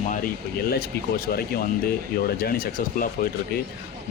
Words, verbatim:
மாதிரி இப்போ LHB coach வரைக்கும் வந்து இதோட ஜேர்னி சக்ஸஸ்ஃபுல்லாக போயிட்டுருக்கு.